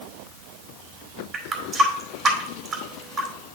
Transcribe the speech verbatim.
(no speech)